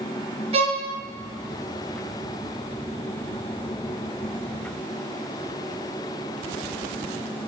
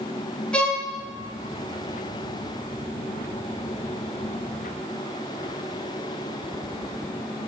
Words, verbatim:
(no speech)